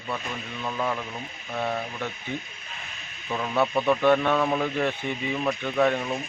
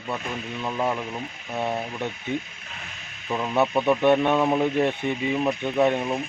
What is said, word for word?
ഡിപ്പാർട്ട്മെൻറ്റിൽ നിന്നുള്ള ആളുകളും ഇവിടെ എത്തി. തുടർന്ന് അപ്പോൾ തൊട്ട് തന്നെ നമ്മൾ ജെ സി ബിയും മറ്റു കാര്യങ്ങളും